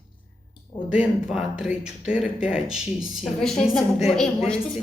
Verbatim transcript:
один, два, три, чотири, п'ять, шість, сім, вісім, дев'ять, десять.